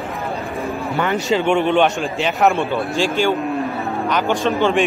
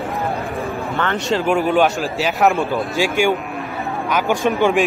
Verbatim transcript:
মাংসের গরুগুলো আসলে দেখার মতো, যে কেউ আকর্ষণ করবে